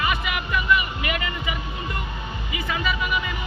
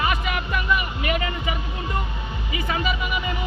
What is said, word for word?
రాష్ట్ర వ్యాప్తంగా మేడను జరుపుకుంటూ ఈ సందర్భంగా మేము